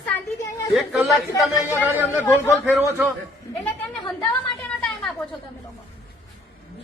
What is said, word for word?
એક કલાકથી તમે અહીંયા ગાડી અમને ગોલ ગોલ ફેરવો છો એટલે તેમને હંધાવા માટેનો ટાઈમ આપો છો તમે લોકો.